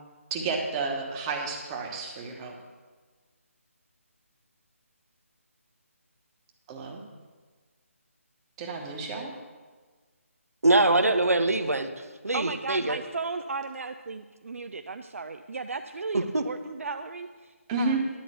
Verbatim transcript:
to get the highest price for your home. Hello? Did I lose y'all? No, I don't know where Lee went. Lee, oh my God, my phone automatically muted. I'm sorry. Yeah, that's really important, Valerie. Mm-hmm. Um,